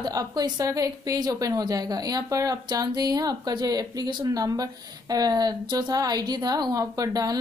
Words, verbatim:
आपको इस तरह का एक पेज ओपन हो जाएगा। यहाँ पर आप जानते ही हैं आपका जो एप्लीकेशन नंबर जो था आईडी था वहां पर डालना